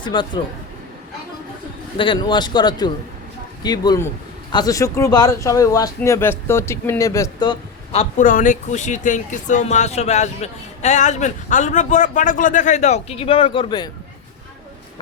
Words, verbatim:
মাত্র দেখেন ওয়াশ করা চুল কি বলবো। আচ্ছা শুক্রবার সবাই ওয়াশ নিয়ে ব্যস্ত, ট্রিটমেন্ট নিয়ে ব্যস্ত। আপুরা অনেক খুশি, থ্যাংক ইউ সো মাচ। সবাই আসবেন, হ্যাঁ আসবেন। আলুরা পাটাগুলো দেখাই দাও কি কি ব্যবহার করবে।